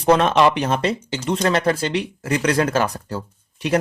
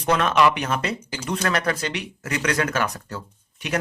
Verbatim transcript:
इसको ना आप यहाँ पे एक दूसरे मेथड से भी रिप्रेजेंट करा सकते हो, ठीक है ना।